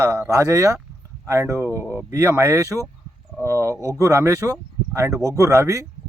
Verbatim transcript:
Rajaiah and బియ్య మహేష్, ఒగ్గు Ramesh and ఒగ్గు రవి